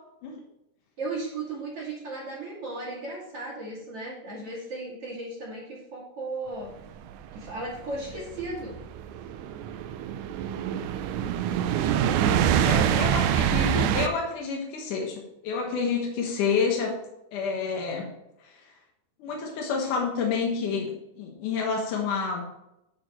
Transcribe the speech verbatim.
Eu escuto muita gente falar da memória, engraçado isso, né? Às vezes tem, tem gente também que focou, que fala que ficou esquecido. Eu acredito que seja. Eu acredito que seja. é, Muitas pessoas falam também que, em em relação a